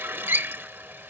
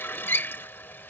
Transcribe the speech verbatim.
(no speech)